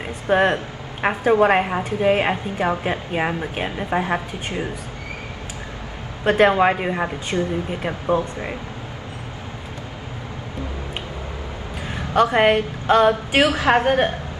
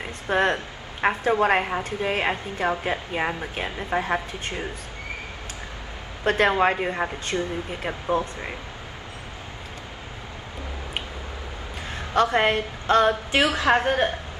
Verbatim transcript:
But after what I had today, I think I'll get yam again if I have to choose. But then why do you have to choose if you can get both, right? Okay, uh, Duke hasn't